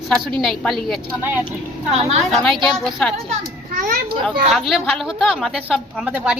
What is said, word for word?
শাশুড়ি নাই, পালিয়ে গেছে, থানায় যে বসে আছে। থাকলে ভালো হতো, আমাদের সব আমাদের বাড়ি